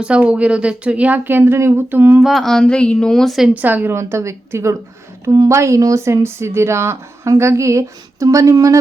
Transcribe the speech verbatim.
ಮೋಸ ಹೋಗಿರೋದು ಹೆಚ್ಚು. ಯಾಕೆಂದರೆ ನೀವು ತುಂಬ ಅಂದರೆ ಇನೋಸೆಂಟ್ಸ್ ಆಗಿರುವಂಥ ವ್ಯಕ್ತಿಗಳು, ತುಂಬ ಇನೋಸೆಂಟ್ಸ್ ಇದ್ದೀರಾ. ಹಾಗಾಗಿ ತುಂಬ ನಿಮ್ಮನ್ನು